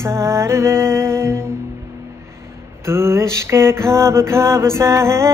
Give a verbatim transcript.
सारे तू इश्क ख्वाब ख्वाब सा है।